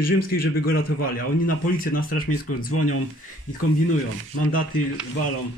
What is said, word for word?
rzymskiej, żeby go ratowali, a oni na policję, na straż miejską dzwonią i kombinują, mandaty walą.